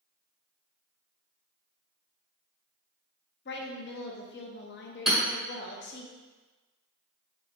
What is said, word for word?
Right in the middle of the field in the line, there's a little what, Alexi?